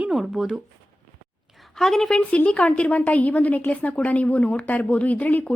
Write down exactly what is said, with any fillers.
ನೋಡ್ಬೋದು. ಹಾಗೆಯೇ ಫ್ರೆಂಡ್ಸ್, ಇಲ್ಲಿ ಕಾಣ್ತಿರುವಂಥ ಈ ಒಂದು ನೆಕ್ಲೆಸ್ನ ಕೂಡ ನೀವು ನೋಡ್ತಾ ಇರ್ಬೋದು. ಇದರಲ್ಲಿ